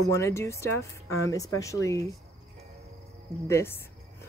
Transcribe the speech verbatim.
I want to do stuff, um, especially this.